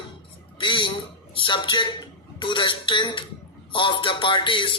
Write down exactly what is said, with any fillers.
being subject to the strength of the parties